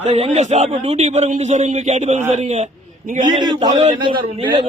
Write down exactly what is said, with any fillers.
எங்க stop duty போற உண்டு சார், உங்களுக்கு கேட்டு பாருங்க சார். நீங்க நீங்க